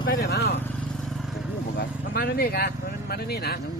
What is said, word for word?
ไปไหนมาอ่ะผมพูดเหมือนกันมันมาที่นี่กันมันมาที่นี่นะ